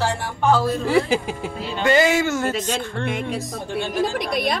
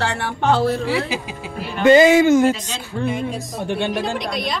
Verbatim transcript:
Tanang power. Baby, let's cruise. Hindi na pa di kaya.